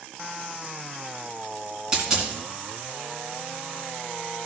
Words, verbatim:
(no speech)